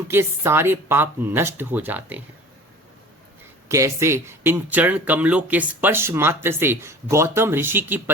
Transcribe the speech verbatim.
उनके सारे पाप नष्ट हो जाते हैं। कैसे इन चरण कमलों के स्पर्श मात्र से गौतम ऋषि की